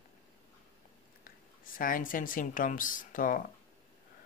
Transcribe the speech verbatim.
science and symptoms तो